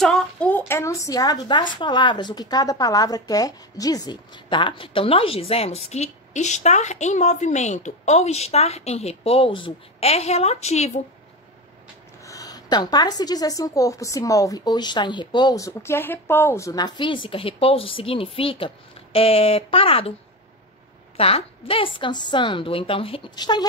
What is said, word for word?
só o enunciado das palavras, o que cada palavra quer dizer, tá? Então, nós dizemos que estar em movimento ou estar em repouso é relativo. Então, para se dizer se um corpo se move ou está em repouso, o que é repouso? Na física, repouso significa é, parado, tá? Descansando. Então, está em